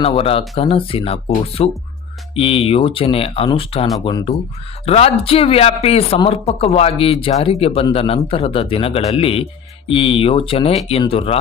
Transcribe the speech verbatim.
ಅವರ ಕನಸಿನ ಕೂಸು. ಈ ಯೋಜನೆ ಅನುಷ್ಠಾನಗೊಂಡು ರಾಜ್ಯವ್ಯಾಪಿ ಸಮರ್ಪಕವಾಗಿ ಜಾರಿಗೆ ಬಂದ ನಂತರದ ದಿನಗಳಲ್ಲಿ ಈ ಯೋಜನೆ ಇಂದು